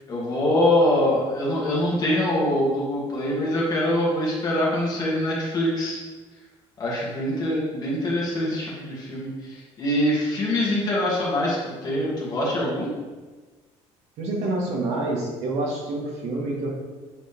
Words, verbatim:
Eu vou. Eu não, eu não tenho o Globoplay, mas eu quero. Vou esperar quando sair no Netflix. Acho bem, inter- bem interessante esse tipo de filme. E filmes internacionais que tu tem, tu gosta de algum? Filmes internacionais, eu assisti um filme que eu